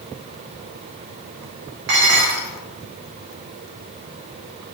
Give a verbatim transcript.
(no speech)